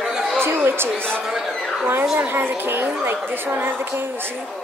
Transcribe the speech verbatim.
two witches. One of them has a cane, like this one has a cane, you see?